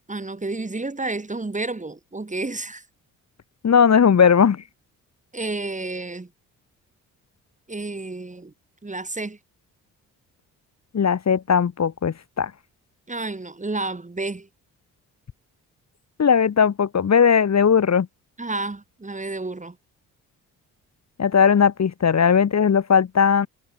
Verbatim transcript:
Ah, no, qué difícil está esto. ¿Es un verbo o qué es? No, no es un verbo. Eh, eh, la C. La C tampoco está. Ay, no, la B. La B tampoco. B de, de burro. Ajá, la B de burro. Ya te daré una pista. Realmente solo faltan